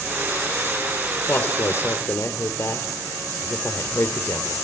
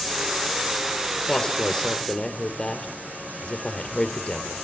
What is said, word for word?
fast forward, so it's going to hit that. If I hit right together.